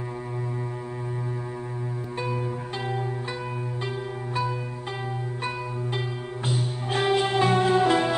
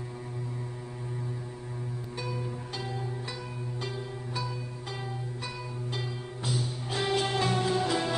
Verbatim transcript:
(no speech)